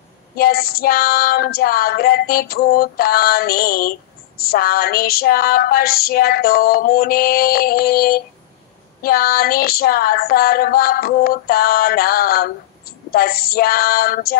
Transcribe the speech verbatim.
यस्यां जाग्रति भूतानि सा निशा पश्यतो मुनेः या निशा सर्वभूतानां तस्यां